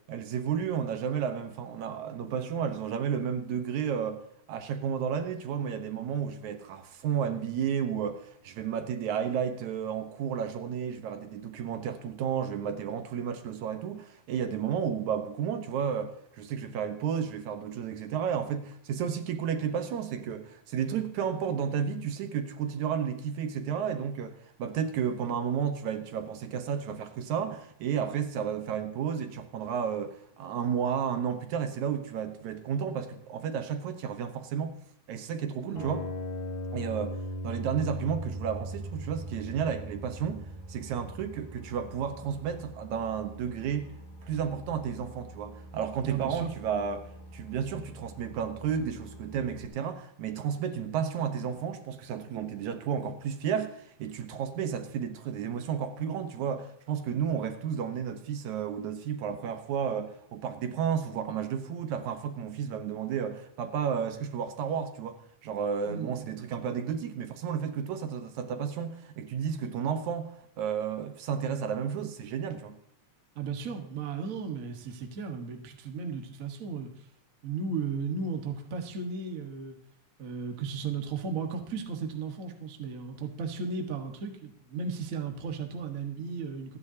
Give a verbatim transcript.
elles évoluent, on n'a jamais la même, enfin, on a, nos passions, elles ont jamais le même degré euh, à chaque moment dans l'année, tu vois. Moi, il y a des moments où je vais être à fond N B A, où euh, je vais me mater des highlights euh, en cours la journée, je vais regarder des documentaires tout le temps, je vais me mater vraiment tous les matchs le soir et tout. Et il y a des moments où, bah, beaucoup moins, tu vois. euh, Je sais que je vais faire une pause, je vais faire d'autres choses, et cetera. Et en fait, c'est ça aussi qui est cool avec les passions, c'est que c'est des trucs, peu importe dans ta vie, tu sais que tu continueras de les kiffer, et cetera. Et donc, euh, bah, peut-être que pendant un moment, tu vas, tu vas penser qu'à ça, tu vas faire que ça. Et après, ça va faire une pause et tu reprendras euh, un mois, un an plus tard. Et c'est là où tu vas, tu vas être content parce que, en fait, à chaque fois, tu y reviens forcément. Et c'est ça qui est trop cool, tu vois. Et euh, dans les derniers arguments que je voulais avancer, je trouve, tu vois, ce qui est génial avec les passions, c'est que c'est un truc que tu vas pouvoir transmettre d'un degré plus important à tes enfants, tu vois. Alors quand tes Non, bien parents, sûr. tu vas, tu, bien sûr, tu transmets plein de trucs, des choses que tu aimes, et cetera. Mais transmettre une passion à tes enfants, je pense que c'est un truc dont tu es déjà toi encore plus fier et tu le transmets et ça te fait des trucs, des émotions encore plus grandes, tu vois. Je pense que nous, on rêve tous d'emmener notre fils euh, ou notre fille pour la première fois euh, au Parc des Princes ou voir un match de foot. La première fois que mon fils va me demander, euh, papa, euh, est-ce que je peux voir Star Wars, tu vois. Genre, euh, bon, c'est des trucs un peu anecdotiques, mais forcément, le fait que toi, ça, te- ça ta passion et que tu dises que ton enfant euh, s'intéresse à la même chose, c'est génial, tu vois. Ah bien sûr, bah non, mais c'est c'est clair, mais puis tout de même de toute façon, euh, nous, euh, nous en tant que passionnés, euh, euh, que ce soit notre enfant, bon encore plus quand c'est ton enfant je pense, mais en tant que passionné par un truc, même si c'est un proche à toi, un ami, euh, une